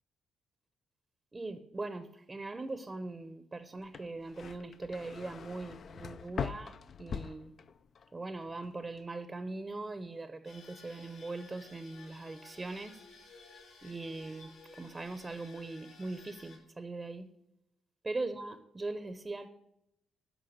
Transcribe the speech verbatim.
Y bueno, generalmente son personas que han tenido una historia de vida muy, muy dura y que bueno, van por el mal camino y de repente se ven envueltos en las adicciones y como sabemos es algo muy, muy difícil salir de ahí. Pero ya yo les decía